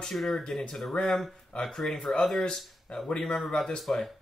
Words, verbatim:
shooter, getting to the rim, uh, creating for others. Uh, what do you remember about this play?